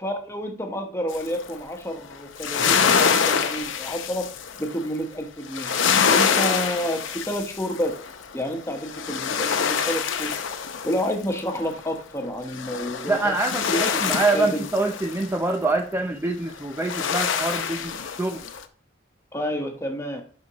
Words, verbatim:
فلو انت مأجر وليكن عشر ثلاثين عشرة ب ثمانمائة ألف جنيه انت في ثلاث شهور بس، يعني انت عملت ثمانمائة ألف جنيه ثلاث شهور. ولو عايز نشرح لك اكتر عن الموضوع. لا انا عايزك تركز معايا بقى، انت قلت ان انت برضه عايز تعمل بيزنس وجاي في دماغك حوار البيزنس الشغل. ايوه تمام.